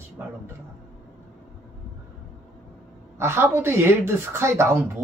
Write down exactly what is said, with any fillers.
씨발놈들아. 아, 하버드 예일드 스카이 나오면 뭐